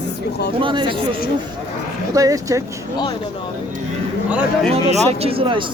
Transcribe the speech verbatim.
Buna ne istiyorsun? Bu da erkek. Aynen abi. Alacağım. Buna da sekiz lira istiyor.